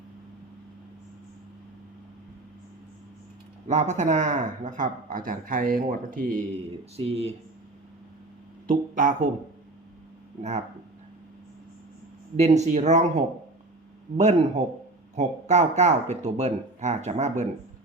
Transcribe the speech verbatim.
ลาวพัฒนานะครับอาจารย์ไข่งวดวันที่สี่ตุลาคมนะครับเด่นสี่รองหกเบิ้ลหกหกเก้าเก้าเป็นตัวเบิ้ลถ้าจะมาเบิ้ล